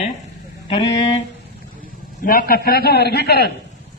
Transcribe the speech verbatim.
तरी या कचऱ्याचं वर्गीकरण